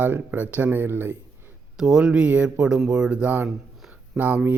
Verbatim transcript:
பிரச்சனை இல்லை. தோல்வி ஏற்படும் பொழுதுதான் நாம்